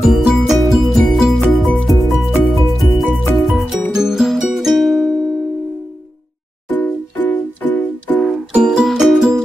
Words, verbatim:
(no speech)